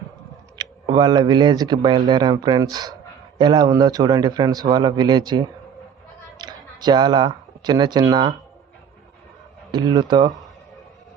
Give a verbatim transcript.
వాళ్ళ విలేజ్కి బయలుదేరాం ఫ్రెండ్స్. ఎలా ఉందో చూడండి ఫ్రెండ్స్ వాళ్ళ విలేజ్. చాలా చిన్న చిన్న ఇల్లుతో